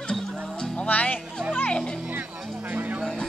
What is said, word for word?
เอาไหม